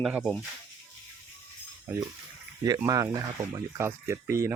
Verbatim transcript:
นะครับผมอายุเยอะมากนะครับผมอายุเก้าสิบเจ็ดปีนะ